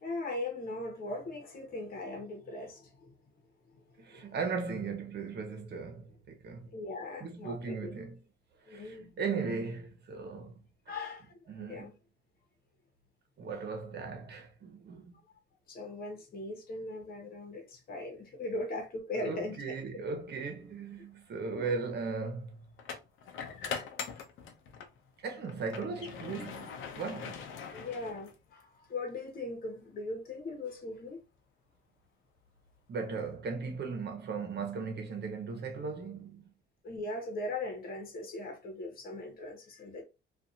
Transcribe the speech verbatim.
Eh, I am not. What makes you think I am depressed? I'm not saying you're depressed. It was just uh, like uh, Yeah, just not poking with really. you. Mm, Anyway, so yeah. mhm, what was that? Someone sneezed in my background. It's fine. We don't have to pay attention. Okay, okay. So well, uh, I don't know. Psychology proves what? Yeah. What do you think? of- Do you think it will suit me? But uh, can people ma- from mass communication they can do psychology? Yeah, so there are entrances. You have to give some entrances in that.